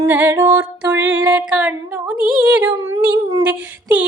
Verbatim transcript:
ഞങ്ങളോർത്തുള്ള കണ്ണുനീരും നിന്റെ